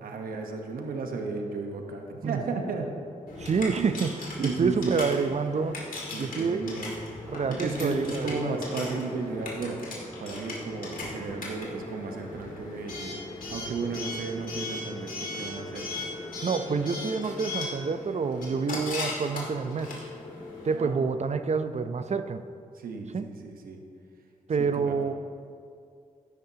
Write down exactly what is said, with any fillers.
Ay, a esa yo no me la sabía yo iba acá. Sí, yo estuve súper averiguando. Yo estuve. Real que estoy. Es como más fácil de llegar a ver. Para mí, como querer ver, es como hacer trato de ellos. Aunque bueno, no sé, no estoy de Santander, ¿qué van a hacer? No, pues yo estoy en norte de Santander, pero yo vivo actualmente en el Meta. Entonces, pues Bogotá me queda súper más cerca. Sí, sí, sí, sí. sí. Pero. Sí,